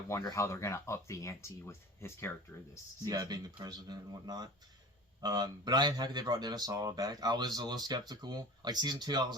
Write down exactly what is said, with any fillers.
I wonder how they're going to up the ante with his character this season. Yeah, being the president and whatnot. Um, but I am happy they brought Dennis Hall back. I was a little skeptical. Like, season two, I was like,